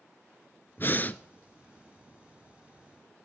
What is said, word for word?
(no speech)